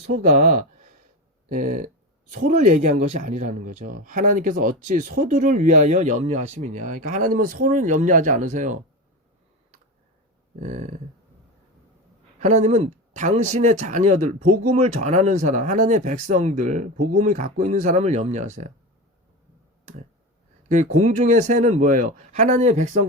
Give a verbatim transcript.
소가 에, 소를 얘기한 것이 아니라는 거죠. 하나님께서 어찌 소들을 위하여 염려하심이냐. 그러니까 하나님은 소를 염려하지 않으세요. 에, 하나님은 당신의 자녀들, 복음을 전하는 사람, 하나님의 백성들, 복음을 갖고 있는 사람을 염려하세요. 공중의 새는 뭐예요? 하나님의 백성